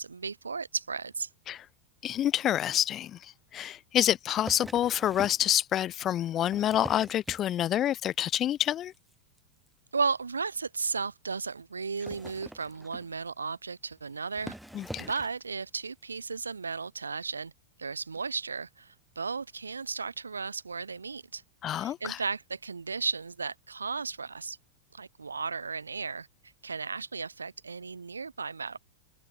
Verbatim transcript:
before it spreads. Interesting. Is it possible for rust to spread from one metal object to another if they're touching each other? Well, rust itself doesn't really move from one metal object to another, Okay. but if two pieces of metal touch and there's moisture, both can start to rust where they meet. In Okay. fact, the conditions that cause rust, like water and air, can actually affect any nearby metal.